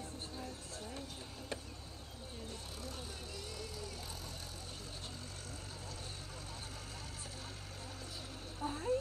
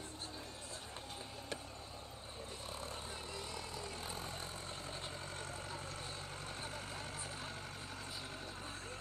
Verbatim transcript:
Ay,